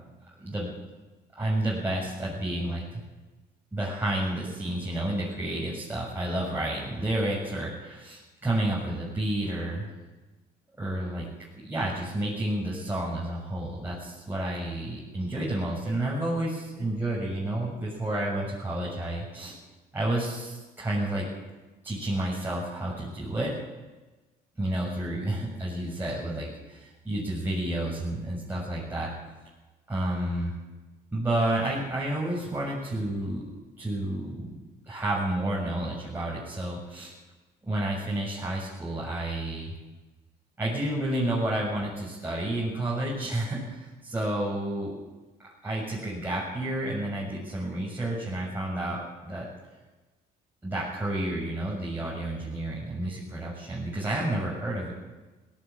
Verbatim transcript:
the I'm the best at being like behind the scenes, you know, in the creative stuff. I love writing lyrics or coming up with a beat or or like yeah, just making the song as a whole. That's what I enjoy the most, and I've always enjoyed it. You know, before I went to college, I I was kind of like teaching myself how to do it. You know, through as you said, with like YouTube videos and, and stuff like that. Um, but I I always wanted to to have more knowledge about it. So when I finished high school, I I didn't really know what I wanted to study in college. So I took a gap year and then I did some research and I found out that that career, you know, the audio engineering and music production, because I had never heard of it